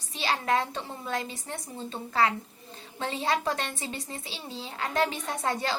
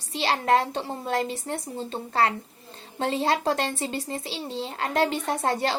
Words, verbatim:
opsi Anda untuk memulai bisnis menguntungkan. Melihat potensi bisnis ini, Anda bisa saja